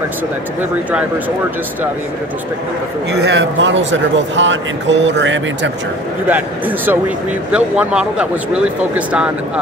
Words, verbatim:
So that delivery drivers or just uh, the individuals picking up the food. You have models that are both hot and cold or ambient temperature. You bet. So we, we built one model that was really focused on uh,